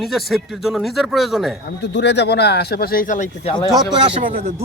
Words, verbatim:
নিজের সেফটির জন্য নিজের প্রয়োজনে আমি তো দূরে যাব না, আশেপাশেই চালাইতেছি।